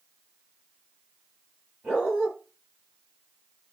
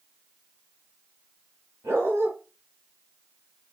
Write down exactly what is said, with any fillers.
(no speech)